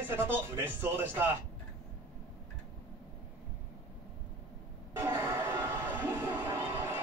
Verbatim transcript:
せたと嬉しそうでした。